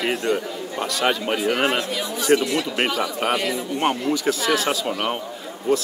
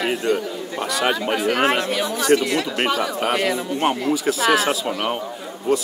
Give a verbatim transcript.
Passagem Mariana, sendo muito bem tratado, uma música sensacional. Você